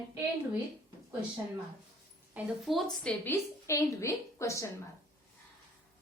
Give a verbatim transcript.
end with question mark. And the fourth step is end with question mark.